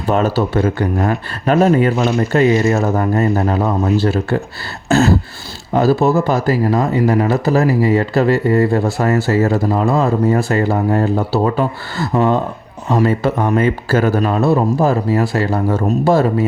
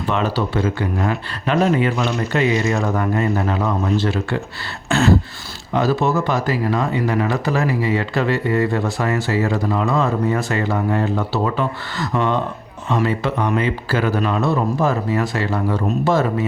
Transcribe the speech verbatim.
வாழைத்தோப்பு இருக்குங்க. நல்ல நீர்வளம் மிக்க ஏரியாவில் தாங்க இந்த நிலம் அமைஞ்சிருக்கு. அது போக பார்த்தீங்கன்னா இந்த நிலத்தில் நீங்கள் இயற்கை விவசாயம் செய்கிறதுனாலும் அருமையாக செய்யலாங்க. இல்லை தோட்டம் அமைப்பு அமைக்கிறதுனாலும் ரொம்ப அருமையாக செய்யலாங்க. ரொம்ப அருமையாக